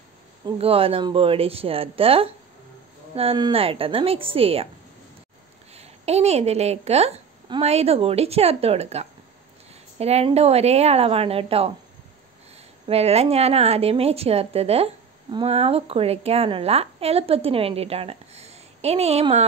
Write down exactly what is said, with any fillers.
ഗോതമ്പ് പൊടി ചേർത്ത് നന്നായിട്ടൊന്ന് മിക്സ് ചെയ്യാം. ഇനി ഇതിലേക്ക് മൈദ കൂടി ചേർത്ത് കൊടുക്കാം. രണ്ടും ഒരേ അളവാണ് കേട്ടോ. വെള്ളം ഞാൻ ആദ്യമേ ചേർത്തത് മാവ് കുഴയ്ക്കാനുള്ള എളുപ്പത്തിന് വേണ്ടിയിട്ടാണ്. ഇനി ഈ മാവ്